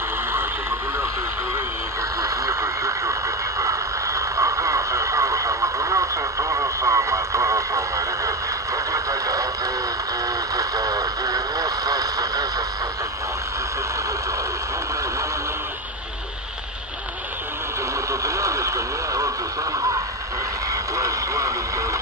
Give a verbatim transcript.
Понимаете, модуляции движения никаких нет, еще четко читаю. Акация, хорошая модуляция, то же самое, то же самое, ребят. Ну где-то от девяносто, становится сто пятнадцать. Мы тут рядышком, я вот сам слабенько